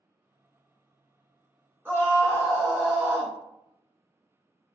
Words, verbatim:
Oh!